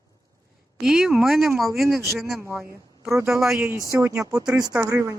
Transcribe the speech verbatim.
І в мене малини вже немає. Продала я її сьогодні по триста гривень